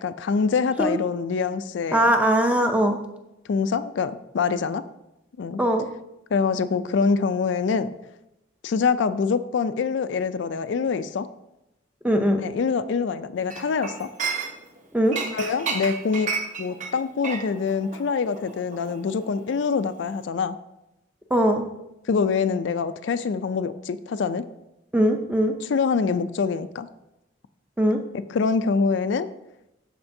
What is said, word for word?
그러니까 강제하다 힘? 이런 아, 뉘앙스의 아, 어, 동사? 그러니까 말이잖아. 음. 어, 그래가지고 그런 경우에는 주자가 무조건 일루, 예를 들어 내가 일루에 있어. 응, 네, 응, 일루가 일루가 아니다. 내가 타자였어. 응, 그러면 내 공이 뭐 땅볼이 되든 플라이가 되든 나는 무조건 일루로 나가야 하잖아. 어, 그거 외에는 내가 어떻게 할 수 있는 방법이 없지, 타자는. 응, 응, 출루하는 게 목적이니까. 응, 네, 그런 경우에는